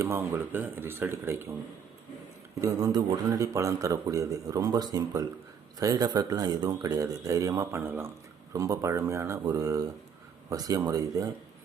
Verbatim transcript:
உங்களுக்கு ரிசல்ட் கிடைக்கும். இது வந்து உடனடி பலன் தரக்கூடியது. ரொம்ப சிம்பிள், சைடு எஃபெக்ட்லாம் எதுவும் கிடையாது. தைரியமாக பண்ணலாம். ரொம்ப பழமையான ஒரு வசிய முறை இது.